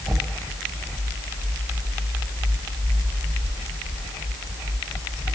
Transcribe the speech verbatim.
(no speech)